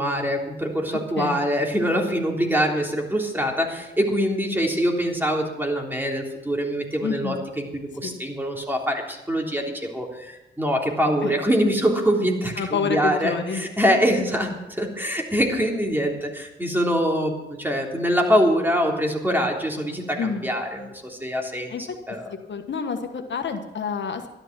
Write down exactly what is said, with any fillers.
un percorso Okay. attuale, fino alla fine obbligarmi a essere frustrata e quindi, cioè se io pensavo tipo alla me del futuro e mi mettevo Mh-mh. nell'ottica in cui mi Sì. costringono, non so, a fare psicologia, dicevo: "No, che paure", Eh. quindi mi son convinta a Sono paure cambiare. peggiori. Eh, esatto. E quindi niente, mi sono cioè nella paura ho preso coraggio e sono riuscita a Mh. cambiare. Non so se ha E senso, infatti però sì, con no, ma seco ha rag ha ha s